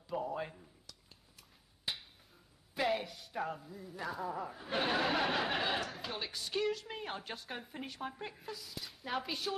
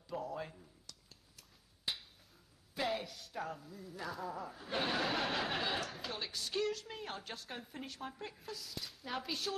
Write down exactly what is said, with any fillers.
boy. Best of luck. If you'll excuse me, I'll just go and finish my breakfast. Now, be sure